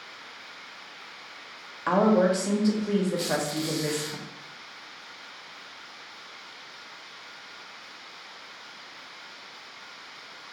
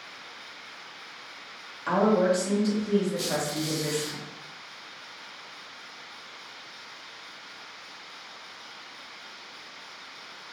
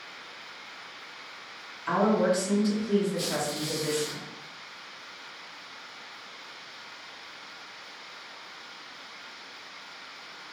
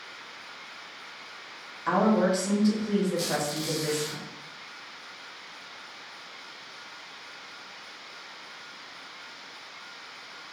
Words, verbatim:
Our work seemed to please the trustees of this time.